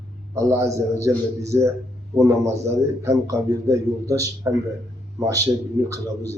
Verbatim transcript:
Allah Azze ve Celle bize o namazları hem kabirde yoldaş hem de mahşer günü kılavuz